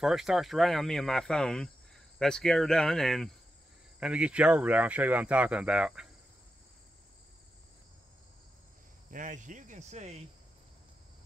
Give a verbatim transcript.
before it starts to rain on me on my phone, let's get her done and let me get you over there. I'll show you what I'm talking about. Now, as you can see,